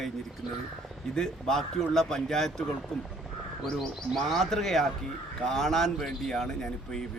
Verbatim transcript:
കഴിഞ്ഞിരിക്കുന്നത്. ഇത് ബാക്കിയുള്ള പഞ്ചായത്തുകൾക്കും ഒരു മാതൃകയാക്കി കാണാൻ വേണ്ടിയാണ് ഞാനിപ്പോൾ ഈ